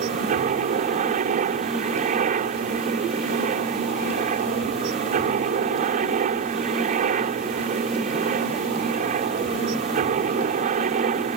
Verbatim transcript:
(no speech)